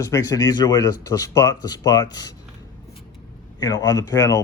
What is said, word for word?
This makes an easier way to, to spot the spots, you know, on the panel